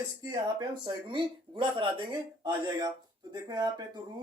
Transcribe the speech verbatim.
इसकी यहाँ पे हम सहीगुनी गुणा करा देंगे, आ जाएगा। तो देखो यहाँ पे तो रूट